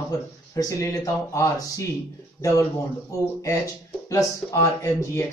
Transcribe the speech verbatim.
पर फिर से ले लेता हूं R C double bond O H plus R M G x